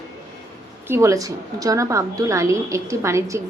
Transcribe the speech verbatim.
কি বলেছে? জনাব আব্দুল আলিম একটি বাণিজ্যিক